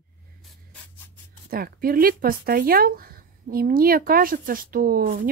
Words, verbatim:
Так, перлит постоял, и мне кажется, что в нем